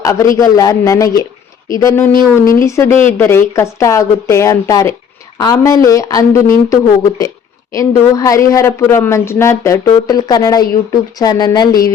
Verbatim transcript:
ಅವರಿಗಲ್ಲ ನನಗೆ. ಇದನ್ನು ನೀವು ನಿಲ್ಲಿಸದೇ ಇದ್ದರೆ ಕಷ್ಟ ಆಗುತ್ತೆ ಅಂತಾರೆ. ಆಮೇಲೆ ಅಂದು ನಿಂತು ಹೋಗುತ್ತೆ ಎಂದು ಹರಿಹರಪುರ ಮಂಜುನಾಥ್ ಟೋಟಲ್ ಕನ್ನಡ ಯೂಟ್ಯೂಬ್ ಚಾನೆಲ್ನಲ್ಲಿ